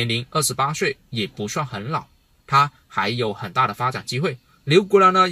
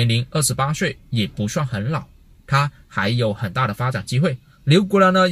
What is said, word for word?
年龄二十八岁，也不算很老，他还有很大的发展机会。刘国梁呢